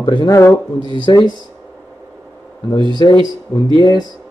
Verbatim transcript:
presionado, un dieciséis, un dieciséis, un diez,